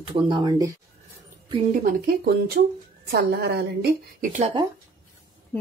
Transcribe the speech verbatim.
రుద్దుకుందామండి. పిండి మనకి కొంచెం చల్లారాలండి. ఇట్లాగా